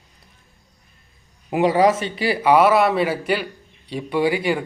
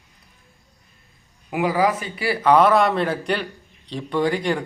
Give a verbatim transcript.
உங்கள் ராசிக்கு ஆறாம் இடத்தில் இப்போ வரைக்கும் இருக்கு